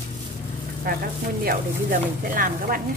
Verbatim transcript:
và các nguyên liệu thì bây giờ mình sẽ làm các bạn nhé.